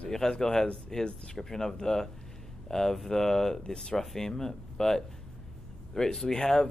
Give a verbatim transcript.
So Yechezkel has his description of the of the the Srafim, but right. So we have